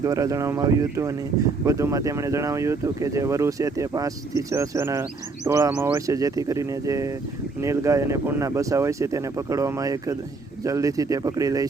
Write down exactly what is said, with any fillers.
દ્વારા જણાવવામાં આવ્યું હતું અને વધુમાં તેમણે જણાવ્યું હતું કે જે વરુ છે તે પાંચથી છ છના ટોળામાં હોય છે, જેથી કરીને જે નીલગાય અને પૂર્ણના બસા હોય છે તેને પકડવામાં એક જલ્દીથી તે પકડી લે